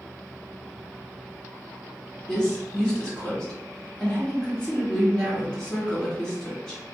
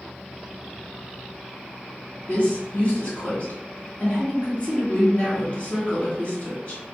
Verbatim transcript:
This Eustace closed, and having considerably narrowed the circle of his search,